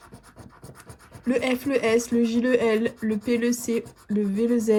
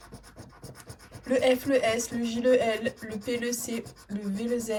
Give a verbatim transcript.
Le F, le S, le J, le L, le P, le C, le V, le Z,